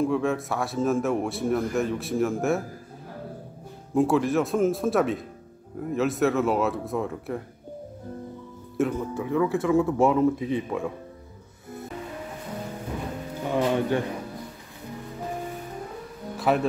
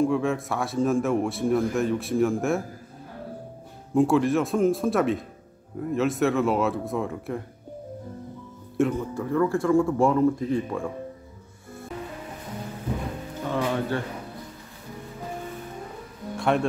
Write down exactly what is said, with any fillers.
천구백사십 년대, 오십 년대, 육십 년대 문고리죠. 손, 손잡이 열쇠로 넣어가지고서 이렇게 이런 것들, 이렇게 저런 것도 모아놓으면 되게 이뻐요. 아, 이제 가야 될